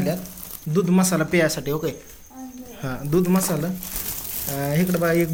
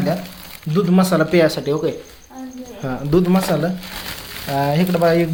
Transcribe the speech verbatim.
दूध मसाला प्यायसाठी. ओके हां दूध मसाला इकडं बघा एक